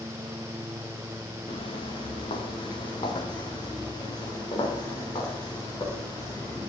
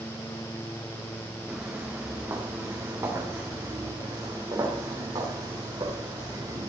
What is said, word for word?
(no speech)